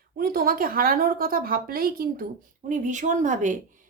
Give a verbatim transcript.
উনি তোমাকে হারানোর কথা ভাবলেই কিন্তু উনি ভীষণভাবে